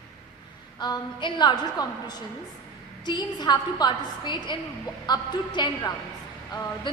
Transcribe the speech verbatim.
Um, in larger competitions, teams have to participate in up to ten rounds. Uh, the